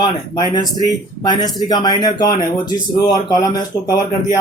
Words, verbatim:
कौन है, minus three, minus three का माइनर कौन है, वो जिस रो और कॉलम है उसको कवर कर दिया